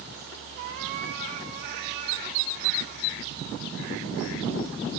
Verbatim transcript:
(no speech)